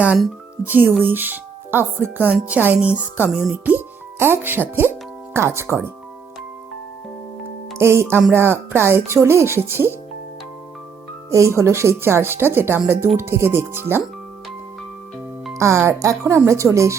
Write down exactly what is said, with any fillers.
Jewish, African, Chinese community একসাথে কাজ করে। এই আমরা প্রায় চলে এসেছি। এই হলো সেই চার্চটা যেটা আমরা দূর থেকে দেখছিলাম। আর এখন আমরা চলে